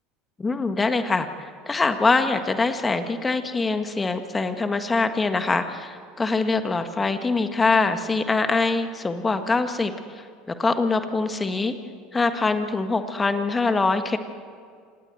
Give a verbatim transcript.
อืมได้เลยค่ะถ้าหากว่าอยากจะได้แสงที่ใกล้เคียงเสียงแสงธรรมชาติเนี่ยนะคะก็ให้เลือกหลอดไฟที่มีค่า ซี อาร์ ไอ สูงกว่าเก้าสิบแล้วก็อุณหภูมิสีห้าพันถึงหกพันห้าร้อยเค